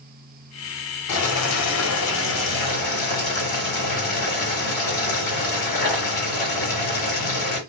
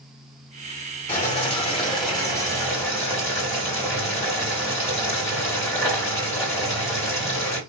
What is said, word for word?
(no speech)